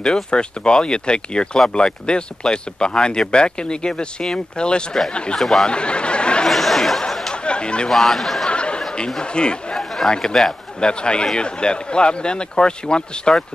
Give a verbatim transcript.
Do first of all, you take your club like this, place it behind your back, and you give a simple stretch. It's a one, and the one, and the two, like that. That's how you use that club. Then, of course, you want to start to